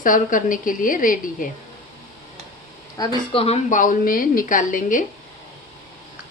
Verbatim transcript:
सर्व करने के लिए रेडी है। अब इसको हम बाउल में निकाल लेंगे।